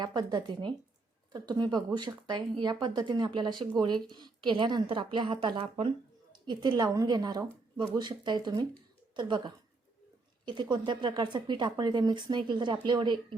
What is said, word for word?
या पद्धतीने तर तुम्ही बघू शकताय या पद्धतीने आपल्याला असे गोळे केल्यानंतर आपल्या हाताला आपण इथे लावून घेणार आहोत. बघू शकताय तुम्ही. तर बघा इथे कोणत्या प्रकारचं पीठ आपण इथे मिक्स नाही केलं तरी आपले वडे